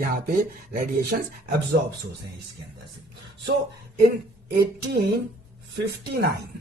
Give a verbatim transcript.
यहाँ पे radiations absorb होते हैं इसके अंदर से. सो इन एटीन फिफ्टी नाइन